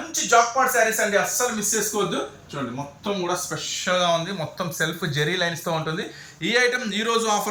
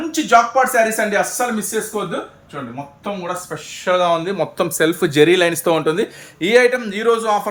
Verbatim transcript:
మంచి జాక్పాట్ శారీస్ అండి, అస్సలు మిస్ చేసుకోవద్దు. చూడండి మొత్తం కూడా స్పెషల్గా ఉంది, మొత్తం సెల్ఫ్ జెరీ లైన్స్తో ఉంటుంది. ఈ ఐటమ్ ఈ రోజు ఆఫర్